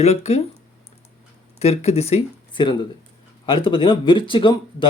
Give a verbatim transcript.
கிழக்கு தெற்கு திசை சிறந்தது. அடுத்து பார்த்தீங்கன்னா விருச்சிகம்